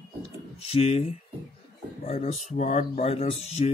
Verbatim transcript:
j minus one minus j